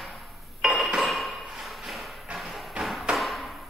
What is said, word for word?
(no speech)